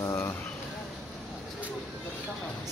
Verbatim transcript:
Uh,